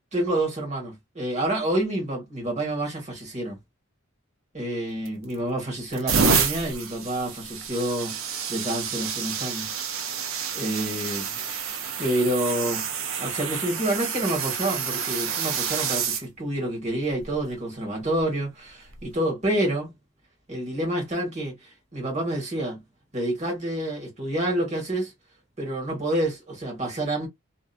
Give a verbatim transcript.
Tengo dos hermanos. Eh, ahora, hoy mi, pa- mi papá y mamá ya fallecieron. Eh, mi mamá falleció en la pandemia y mi papá falleció de cáncer hace unos años. Eh, pero, o sea, en definitiva, no es que no me apoyaban, porque sí me apoyaron para que yo estudie lo que quería y todo en el conservatorio y todo, pero el dilema está en que mi papá me decía, dedicate a estudiar lo que haces, pero no podés, o sea, pasar hambre